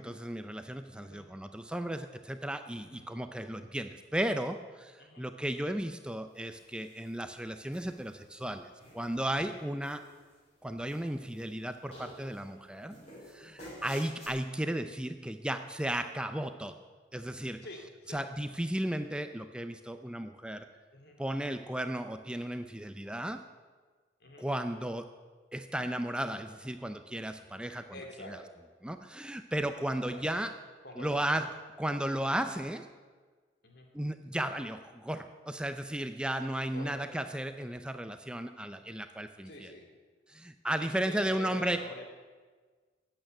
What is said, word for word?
entonces mis relaciones pues, han sido con otros hombres, etcétera, y, y como que lo entiendes. Pero lo que yo he visto es que en las relaciones heterosexuales, cuando hay una, cuando hay una infidelidad por parte de la mujer, ahí, ahí quiere decir que ya se acabó todo. Es decir, o sea, difícilmente lo que he visto una mujer pone el cuerno o tiene una infidelidad cuando está enamorada, es decir, cuando quiere a su pareja, cuando quiere a su, ¿no? Pero cuando ya lo, ha, cuando lo hace, ya valió gorro. O sea, es decir, ya no hay nada que hacer en esa relación a la, en la cual fue infiel. A diferencia de un hombre